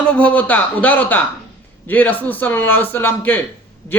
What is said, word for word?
অনুভবতা উদারতা যে রাসূল সাল্লাল্লাহু আলাইহি ওয়াসাল্লামকে